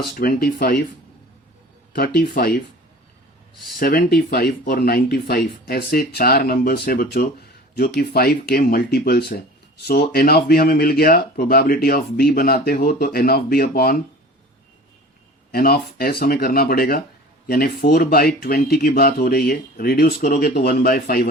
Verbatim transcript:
Twenty-five, thirty-five, seventy-five और ninety-five ऐसे चार नंबर्स है बच्चों जो कि फाइव के मल्टीपल्स है। सो एन ऑफ बी हमें मिल गया, प्रोबेबिलिटी ऑफ बी बनाते हो तो N of B upon N of S हमें करना पड़ेगा, यानी फोर बाई ट्वेंटी की बात हो रही है, रिड्यूस करोगे तो वन बाई फाइव